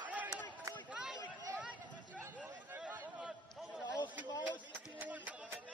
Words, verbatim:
Aus, aus, aus.